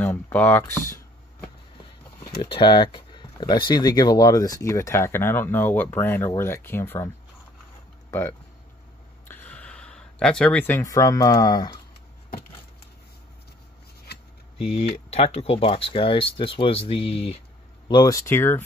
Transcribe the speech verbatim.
box. EvaTac. I see they give a lot of this EvaTac, and I don't know what brand or where that came from. But that's everything from uh, the tactical box, guys. This was the lowest tier,